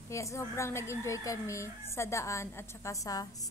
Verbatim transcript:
Kaya sobrang nag-enjoy kami sa daan at saka sa